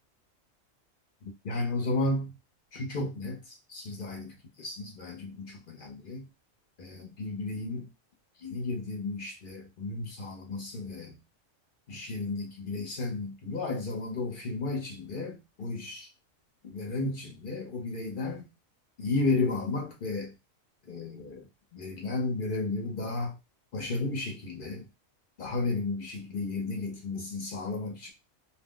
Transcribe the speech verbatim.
Yani o zaman şu çok net, siz de aynı fikirdesiniz. Bence bu çok önemli. Ee, bir bireyin yeni girdiği bu işte uyum sağlaması ve iş yerindeki bireysel mutluluğu aynı zamanda o firma içinde, o iş veren içinde o bireyden iyi verim almak ve e, verilen görevleri daha başarılı bir şekilde, daha verimli bir şekilde yerine getirmesini sağlamak için.